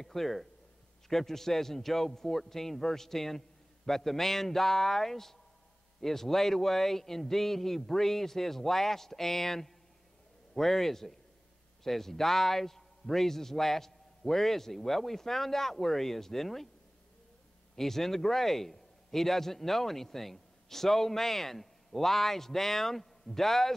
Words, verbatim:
clear. Scripture says in Job fourteen, verse ten, but the man dies, is laid away. Indeed, he breathes his last, and where is he? It says he dies, breathes his last. Where is he? Well, we found out where he is, didn't we? He's in the grave. He doesn't know anything. So man lies down, does